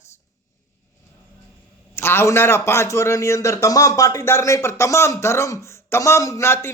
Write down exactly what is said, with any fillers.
આવનારા પાંચ વર્ષની અંદર તમામ પાટીદાર નહીં પણ તમામ ધર્મ તમામ જ્ઞાતિ